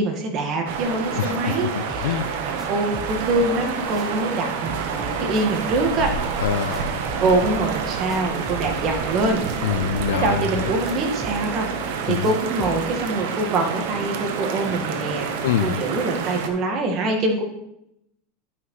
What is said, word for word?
bằng xe đạp chứ hông có xe máy. Mà cô cô thương lắm, cô mới đặt cái yên đằng trước á, Ờ. cô mới ngồi đằng sau, cô đạp vòng lên. Ừm, Lúc đầu thì rồi. mình cũng hông biết sao đâu, thì cô cứ ngồi cái xong rồi cô vòng cái tay cô, cô ôm mình nè, cô Ừm. giữ bàn tay cô lái, rồi hai chân cô